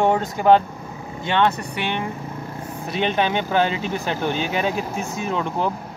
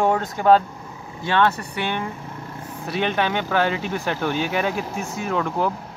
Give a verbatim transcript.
और उसके बाद यहाँ से सेम रियल टाइम में प्रायोरिटी भी सेट हो रही है। कह रहा है कि तीसरी रोड को अब